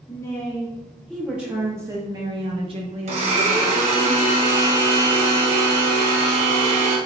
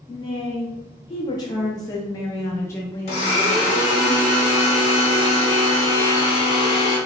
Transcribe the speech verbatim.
Nay, he returns, said Mariana gently.